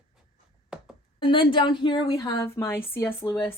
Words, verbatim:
And then down here we have my C S Lewis